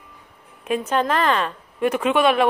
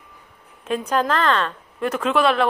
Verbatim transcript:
괜찮아? 왜 더 긁어달라고